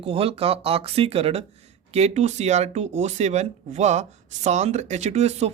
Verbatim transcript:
alcohol का ऑक्सीकरण के to C R two O seven व सांद्र एच टू एस ओ